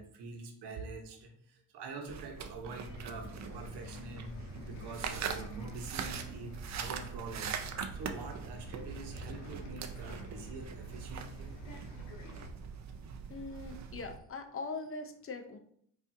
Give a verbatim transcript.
feels balanced. So I also try to avoid uh, perfection because uh, noticing it our progress. So what uh, strategies help you make uh, decision efficiently? Mm, yeah, I always check